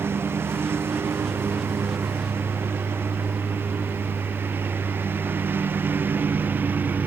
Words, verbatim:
(no speech)